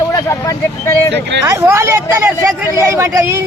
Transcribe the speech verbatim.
కూడా సర్పంచ్ సెక్రటరీ చేయమంటే